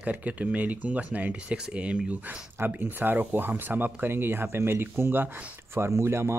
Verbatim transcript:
करके, तो मैं लिखूँगा ninety six A M you. अब इन सारों को हम सम अप करेंगे। यहाँ पे मैं लिखूँगा फार्मूला